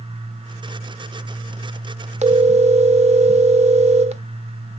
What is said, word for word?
(no speech)